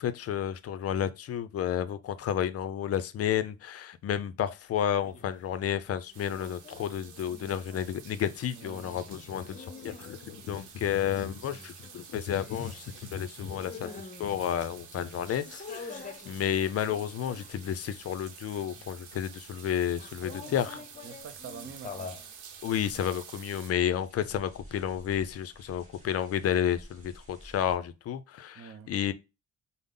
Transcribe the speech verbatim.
fait, je, je te rejoins là-dessus. Euh, vu qu'on travaille énormément la semaine, même parfois en fin de journée, fin de semaine, on a trop de, de- d'énergie nég- négative et on aura besoin de sortir. Donc, euh, moi, je, je le faisais avant. Je sais que j'allais souvent à la salle de sport euh, en fin de journée. Mais malheureusement, j'étais blessé sur le dos quand je faisais de soulever, soulever de terre. J'espère que ça va mieux maintenant. Oui, ça va beaucoup mieux, mais en fait, ça m'a coupé l'envie. C'est juste que ça m'a coupé l'envie d'aller soulever trop de charges et tout. Ouais. Et